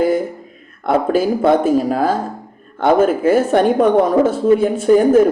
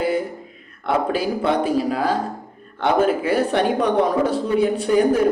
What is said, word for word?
அப்படின்னு பார்த்தீங்கன்னா அவருக்கு சனி பகவானோட சூரியன் சேர்ந்து